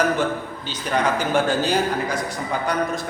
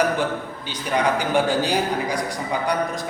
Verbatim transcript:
buat diistirahatin badannya, aneh kasih kesempatan terus